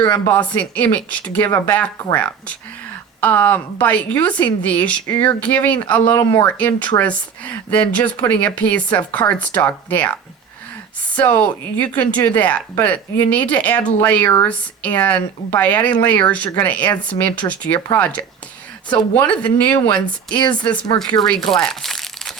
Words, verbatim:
embossing image to give a background. Um, by using these, you're giving a little more interest than just putting a piece of cardstock down. So you can do that, but you need to add layers, and by adding layers, you're going to add some interest to your project. So one of the new ones is this Mercury glass.